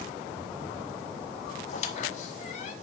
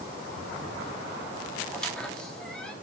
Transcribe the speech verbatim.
(no speech)